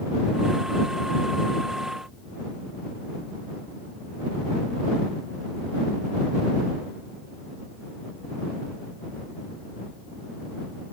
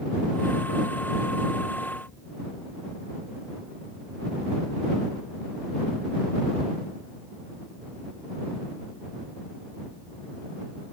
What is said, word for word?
(no speech)